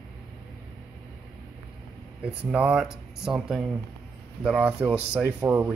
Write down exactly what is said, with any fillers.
It's not something that I feel is safe for a